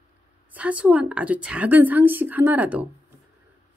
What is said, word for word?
사소한 아주 작은 상식 하나라도